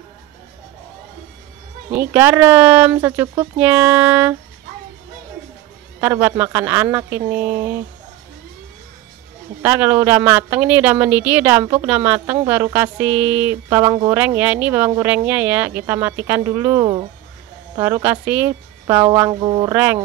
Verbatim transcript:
Ini garam secukupnya. Ntar buat makan anak ini. Ntar kalau udah mateng, ini udah mendidih, udah empuk, udah mateng, baru kasih bawang goreng ya. Ini bawang gorengnya ya, kita matikan dulu. Baru kasih bawang goreng.